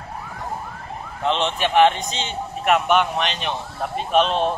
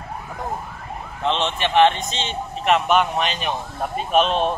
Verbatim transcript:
Kalau tiap hari sih di kambang mainnya, tapi kalau